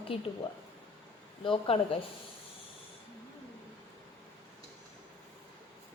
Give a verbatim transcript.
നോക്കിയിട്ട് പോവാം. ലോക്കാണ് ഗൈസ്.